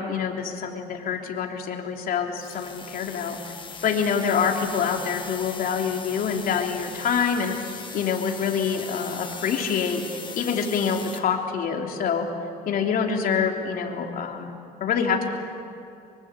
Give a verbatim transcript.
you know, this is something that hurts you, understandably so. This is someone you cared about. But, you know, there are people out there who will value you and value your time and, you know, would really uh, appreciate even just being able to talk to you. So, you know, you don't deserve, you know, um, or really have to